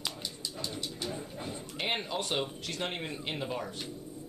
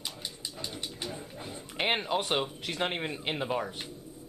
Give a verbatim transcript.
And also, she's not even in the bars.